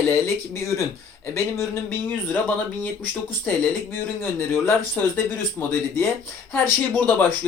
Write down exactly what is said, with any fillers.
T L'lik bir ürün. E benim ürünüm bin yüz lira, bana bin yetmiş dokuz T L'lik bir ürün gönderiyorlar. Sözde bir üst modeli diye. Her şey burada başlıyor.